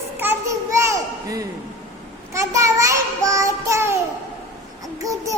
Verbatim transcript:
கதிரவேல் ம் கதிரவேல் பாட்டை